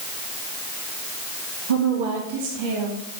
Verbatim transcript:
Homer wagged his tail.